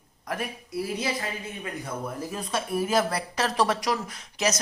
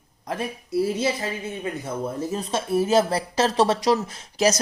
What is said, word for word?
अरे area thirty degree पे लिखा हुआ है, लेकिन उसका एरिया वेक्टर तो बच्चों कैसे